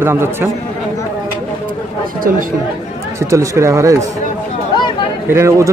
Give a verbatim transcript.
দাম যাচ্ছেন ছেচল্লিশ ছেচল্লিশ করে এভারেজ। এটার ওজন